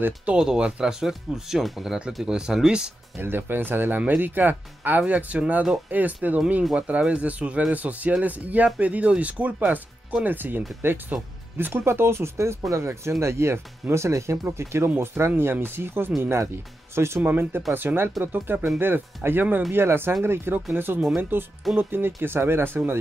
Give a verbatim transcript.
de todo tras su expulsión contra el Atlético de San Luis, el defensa del América ha reaccionado este domingo a través de sus redes sociales y ha pedido disculpas con el siguiente texto. Disculpa a todos ustedes por la reacción de ayer, no es el ejemplo que quiero mostrar ni a mis hijos ni nadie. Soy sumamente pasional, pero tengo que aprender. Ayer me hervía la sangre y creo que en esos momentos uno tiene que saber hacer una